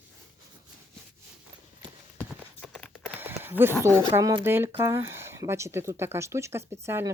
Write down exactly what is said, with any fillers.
Висока моделька. Бачите, тут така штучка спеціальна,